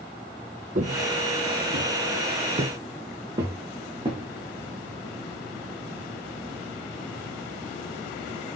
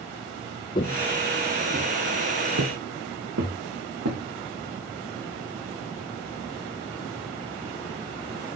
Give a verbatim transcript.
(no speech)